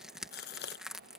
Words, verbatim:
(no speech)